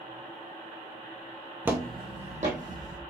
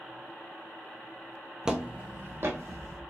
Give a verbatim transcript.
(no speech)